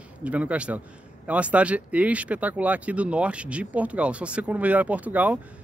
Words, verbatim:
de Viana do Castelo. É uma cidade espetacular aqui do norte de Portugal. Se você, quando vier a Portugal,